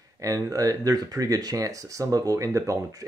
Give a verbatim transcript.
And uh, there's a pretty good chance that some of it will end up on